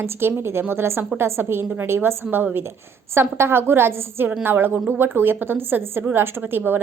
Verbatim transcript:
ಹಂಚಿಕೆ ಮೇಲಿದೆ. ಮೊದಲ ಸಂಪುಟ ಸಭೆ ಇಂದು ನಡೆಯುವ ಸಂಭವವಿದೆ. ಸಂಪುಟ ಹಾಗೂ ರಾಜ್ಯ ಸಚಿವರನ್ನ ಒಳಗೊಂಡು ಒಟ್ಟು ಎಪ್ಪತ್ತೊಂದು ಸದಸ್ಯರು ರಾಷ್ಟ್ರಪತಿ ಭವನ